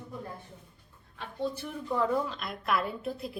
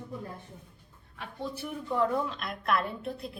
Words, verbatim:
চলে আসো। আর প্রচুর গরম আর কারেন্টও থেকে